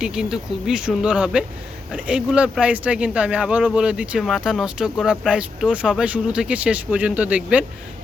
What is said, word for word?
লুকটি কিন্তু খুবই সুন্দর হবে। আর এইগুলোর প্রাইসটা কিন্তু আমি আবারও বলে দিচ্ছি, মাথা নষ্ট করা প্রাইস। তো সবাই শুরু থেকে শেষ পর্যন্ত দেখবেন।